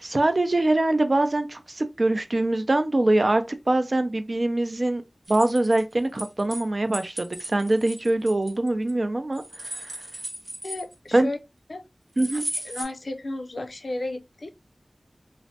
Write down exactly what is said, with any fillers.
Sadece herhalde bazen çok sık görüştüğümüzden dolayı artık bazen birbirimizin bazı özelliklerine katlanamamaya başladık. Sende de hiç öyle oldu mu bilmiyorum ama Eee, ben şöyle, Hı hı. üniversiteye hepimiz uzak şehre gittik.